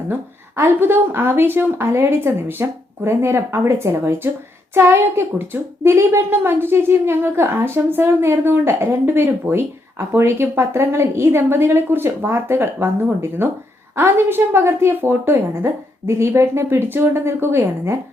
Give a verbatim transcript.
അത്ഭുതവും ആവേശവും അലയടിച്ച നിമിഷം കുറെ നേരം അവിടെ ചെലവഴിച്ചു. ചായയൊക്കെ കുടിച്ചു. ദിലീപേട്ടനും മഞ്ജു ചേച്ചിയും ഞങ്ങൾക്ക് ആശംസകൾ നേർന്നുകൊണ്ട് രണ്ടുപേരും പോയി. അപ്പോഴേക്കും പത്രങ്ങളിൽ ഈ ദമ്പതികളെ കുറിച്ച് വാർത്തകൾ വന്നുകൊണ്ടിരുന്നു. ആ നിമിഷം പകർത്തിയ ഫോട്ടോയാണിത്. ദിലീപേട്ടനെ പിടിച്ചുകൊണ്ട് നിൽക്കുകയാണ് ഞാൻ.